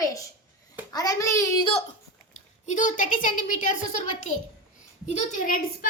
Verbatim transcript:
ಪೇಶ್. ಅದಾದ್ಮೇಲೆ ಇದು ಇದು ತರ್ಟಿ ಸೆಂಟಿಮೀಟರ್ಸ್ ಸುರ್ಬತ್ತಿ, ಇದು ರೆಡ್ ಸ್ಪಾ